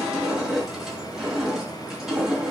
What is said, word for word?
(no speech)